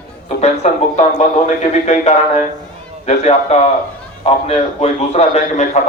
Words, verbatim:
तो पेंशन भुगतान बंद होने के भी कई कारण हैं, जैसे आपका आपने कोई दूसरा बैंक में खाता